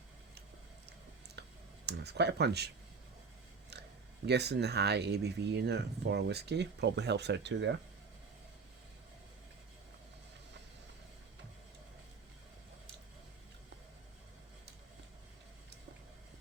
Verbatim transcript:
It's quite a punch. I'm guessing the high A B V in it for a whiskey probably helps out too there.